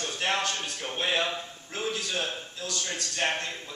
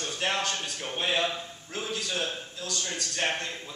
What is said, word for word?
goes down, shipments go way up. Really gives a, illustrates exactly what